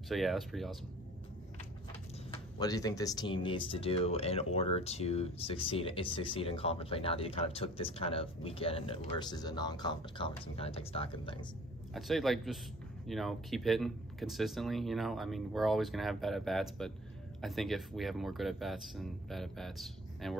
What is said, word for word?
So yeah, it was pretty awesome. What do you think this team needs to do in order to succeed succeed in conference play now that you kind of took this kind of weekend versus a non-conference conference and kind of take stock in things? I'd say like just, you know, keep hitting consistently, you know. I mean, we're always going to have bad at-bats, but I think if we have more good at-bats than bad at-bats and we're